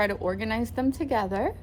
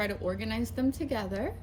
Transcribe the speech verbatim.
Try to organize them together.